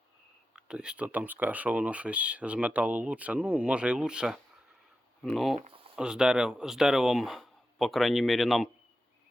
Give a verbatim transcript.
Тобто, хто там скаже, що воно щось з металу лучше. Ну, може і лучше. Ну, з, дерев, з деревом, по крайній мірі, нам